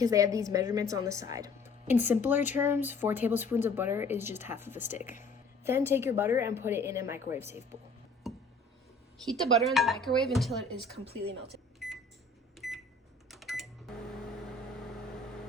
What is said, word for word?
because they have these measurements on the side. In simpler terms, four tablespoons of butter is just half of a stick. Then take your butter and put it in a microwave-safe bowl. Heat the butter in the microwave until it is completely melted.